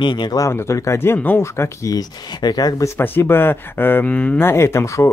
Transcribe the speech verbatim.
Менее главный только один, но уж как есть. Как бы спасибо э, на этом шоу.